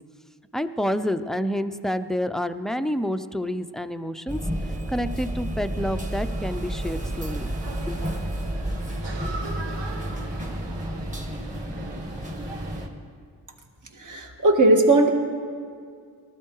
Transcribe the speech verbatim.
I pauses and hints that there are many more stories and emotions connected to pet love that can be shared slowly. Okay, respond.